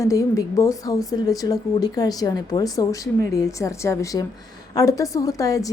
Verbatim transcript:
ന്റെയും big boss ഹൗസിൽ വെച്ചുള്ള കൂടിക്കാഴ്ചയാണ് ഇപ്പോൾ സോഷ്യൽ മീഡിയയിൽ ചർച്ചാ വിഷയം. അടുത്ത സുഹൃത്തായ